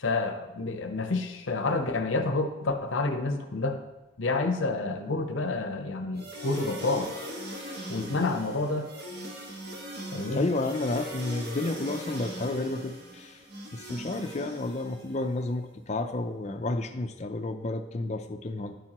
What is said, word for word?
فمفيش عدد جمعيات هتقدر تعالج الناس دي كلها، دي عايزه جهد بقى، يعني جهد جبار، ويتمنع الموضوع ده. فاهمني؟ ايوه يا عم، انا عارف ان الدنيا كلها اصلا بقت حاجه غريبه كده، بس مش عارف يعني والله. المفروض بقى الناس دي ممكن تتعافى، وواحد يشوف مستقبله والبلد تنضف وتنهض.